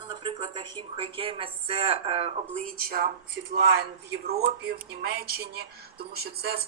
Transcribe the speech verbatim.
Наприклад, Ахім Хойкемес – це обличчя фітлайн в Європі, в Німеччині, тому що це